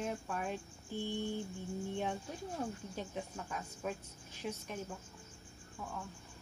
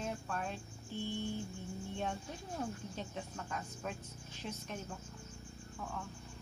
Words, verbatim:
party, binyag. Pwede mo mag-binyag, tapos maka-sports shoes ka, diba? Oo.